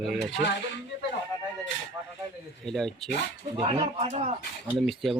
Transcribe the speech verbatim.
হয়ে গেছে। এটা হচ্ছে দেখুন আমাদের মিস্ত্রি এখন